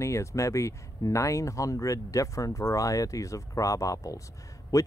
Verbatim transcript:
is maybe nine hundred different varieties of crab apples, which